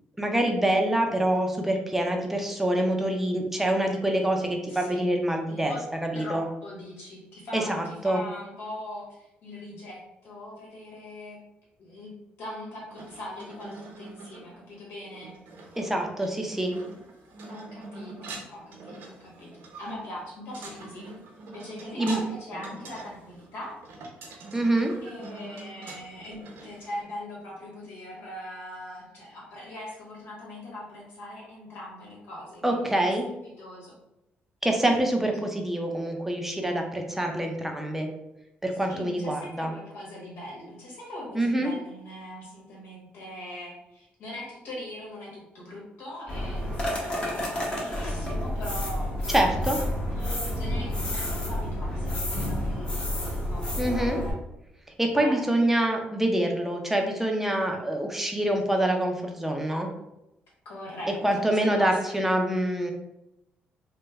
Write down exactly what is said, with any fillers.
Magari bella, però super piena di persone, motori ceh una di quelle cose che ti fa venire il mal di Un po' testa, capito? troppo dici, ti fa ti Esatto. fa un po' il rigetto vedere, mhmm, tanta accozzaglia di cose tutte insieme, ho capito bene? Esatto, sì, sì. Ho capito, ho capito, ho capito. A me piace, mi piace il casino. Mi piace il casino, ma mi Im piace anche la tranquillità Mh-mh. ehm, e ceh è bello proprio poter ceh appre riesco fortunatamente ad apprezzare entrambe le cose, quindi è Okay. strepitoso. Che è sempre super positivo comunque riuscire ad apprezzarle entrambe, per quanto mi Sì, c'è sempre riguarda. qualcosa di bello, c'è sempre qualcosa di Mh-mh. bello, non è assolutamente non è tutto nero, non è tutto brutto, e non si può dire che vada benissimo, però Certo. bisogna iniziare un po' abituarsi a queste queste cose. Mh-mh. E poi bisogna vederlo, cioè bisogna, uhm, uscire un po' dalla comfort zone, no, e Corretto, se quantomeno darsi una posso mhmm